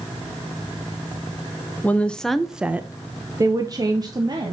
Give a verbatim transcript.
When the sun set, they would change to men.